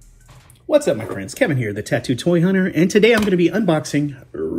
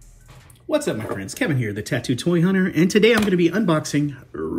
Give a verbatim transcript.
What's up, my friends? Kevin here, the Tattoo Toy Hunter, and today I'm going to be unboxing